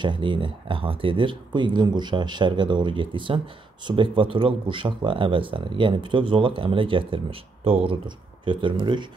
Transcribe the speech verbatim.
şəhliyini əhatə edir. Bu iqlim qurşağı şərqə doğru getdikcə subekvatoral qurşaqla əvəzlənir. Yəni bütöv zolaq əmələ gətirmir. Doğrudur. Götürmürük.